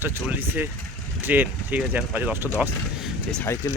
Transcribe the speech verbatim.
চল্লিশে ট্রেন, ঠিক আছে, এখন বাজে দশটা দশ। এই সাইকেল